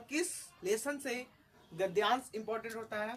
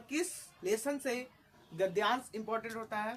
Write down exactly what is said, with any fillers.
किस लेसन से गद्यांश इंपॉर्टेंट होता है?